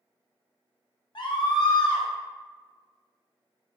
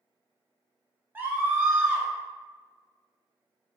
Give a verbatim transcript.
(no speech)